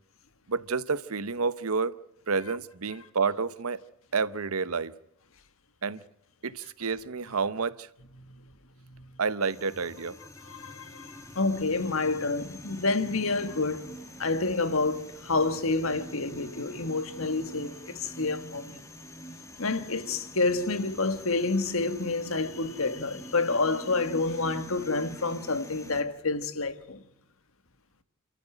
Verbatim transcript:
but just the feeling of your presence being part of my everyday life. And it scares me how much I like that idea. Okay, my turn. When we are good, I think about how safe I feel with you, emotionally safe. It's rare for me. And it scares me because feeling safe means I could get hurt. But also, I don't want to run from something that feels like home.